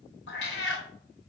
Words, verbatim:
(no speech)